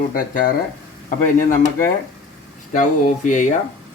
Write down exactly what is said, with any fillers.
അച്ചാറ്. അപ്പോൾ ഇനി നമുക്ക് സ്റ്റൗ ഓഫ് ചെയ്യാം.